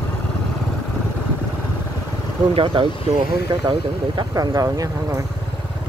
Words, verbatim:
Hương Trợ Tự, chùa Hương Trợ Tự chuẩn bị cắt gần rồi nha mọi người.